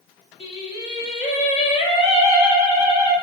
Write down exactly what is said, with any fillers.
(no speech)